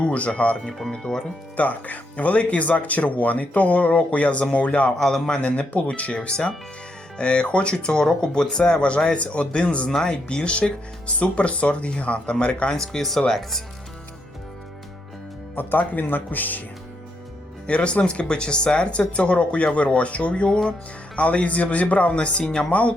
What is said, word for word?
Дуже гарні помідори. Так, великий зак червоний. Того року я замовляв, але в мене не вийшло. Хочу цього року, бо це вважається один з найбільших суперсорт гігант американської селекції. Отак він на кущі. Єрусалимське биче серце. Цього року я вирощував його, але зібрав насіння мало,